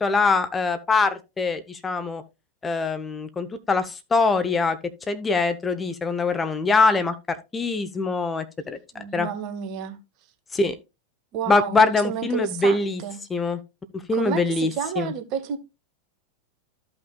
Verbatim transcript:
la, uhm, parte diciamo, uhm, con tutta la storia che c'è dietro di seconda guerra mondiale, maccarthismo, eccetera, eccetera. Mamma mia. Sì. Ma Wow, guarda è un sembra film interessante. bellissimo, un film Com'è che si chiama? bellissimo. Ripeti?